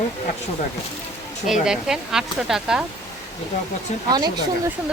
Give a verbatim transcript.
একশো টাকা। এই দেখেন আটশো টাকা, অনেক সুন্দর সুন্দর